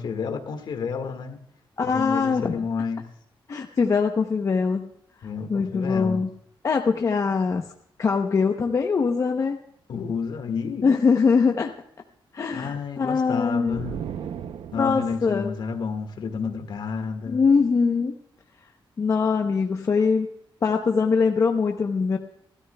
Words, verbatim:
Fivela com fivela, né? Ah, Melissa Guimarães. Fivela com fivela. Fivela com Muito fivela. bom. É, porque as cowgirl também usa, né? Usa aí. Ai, Ai, gostava. Não, Relembros nossa. era bom. Frio da Madrugada. Uhum. Não, amigo, foi. Papos não me lembrou muito.